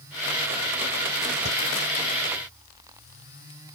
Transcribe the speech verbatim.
(no speech)